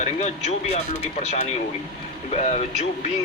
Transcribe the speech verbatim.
करेंगे और जो भी आप लोग की परेशानी होगी, जो भी